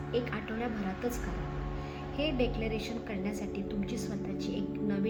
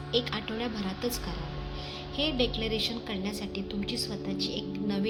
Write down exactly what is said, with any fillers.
एक आठवड्याभरातच करा. हे डिक्लेरेशन करण्यासाठी तुमची स्वतःची एक नवीन